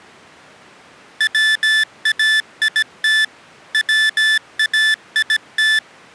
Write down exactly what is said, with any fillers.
(no speech)